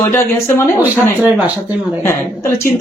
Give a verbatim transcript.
ওইটা গেছে মানে ওইখানে বাসাতে মারা গেছে। হ্যাঁ, তাহলে চিন্তা